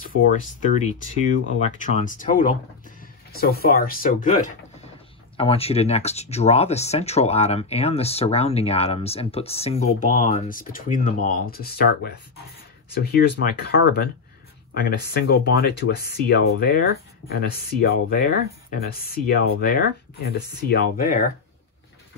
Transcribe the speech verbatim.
four is thirty-two electrons total. So far, so good. I want you to next draw the central atom and the surrounding atoms and put single bonds between them all to start with. So here's my carbon. I'm going to single bond it to a Cl there, and a Cl there, and a Cl there, and a Cl there.